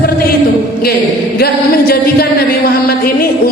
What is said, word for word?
seperti itu. Nggih, enggak menjadikan Nabi Muhammad ini